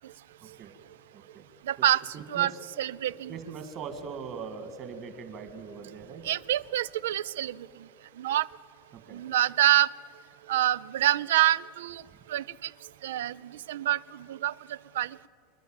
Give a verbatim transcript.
Okay, okay. The So Park Street was Christmas celebrating. Christmas also uh, celebrated widely over there, right? Every festival is celebrating there. Not Okay. the, the uh, Ramjan to twenty-fifth uh, December to Durga Puja to Kali Puja.